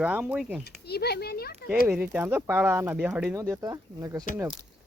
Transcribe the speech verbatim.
આમ હોય કે ઈ ભાઈ મેં નહીં કેવી રીતે આમ તો પાળા આના બેહાડી ન દેતા ને કશે ને